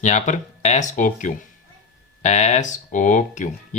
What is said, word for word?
यहाँ पर S O Q, S O Q